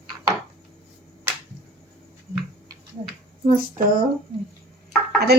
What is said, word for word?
मस्त. आता